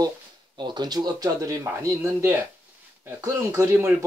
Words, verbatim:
어, 건축업자들이 많이 있는데 그런 그림을